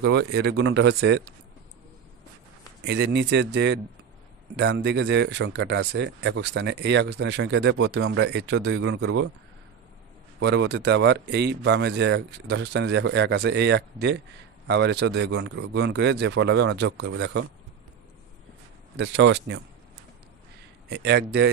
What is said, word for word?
করব এর গুণনটা হচ্ছে এই যে নিচের যে ডান দিকে যে সংখ্যাটা আছে একক স্থানে এই একক স্থানের সংখ্যা দিয়ে প্রথমে আমরা এই চোদ্দ কে গুণ করব পরবর্তীতে আবার এই বামে যে দশক স্থানে যে এক আছে এই এক দিয়ে আবার এই চোদ্দ কে গুণ করব গুণ করে যে ফল হবে আমরা যোগ করব দেখো এটা সহজ নিয়ম এক দিয়ে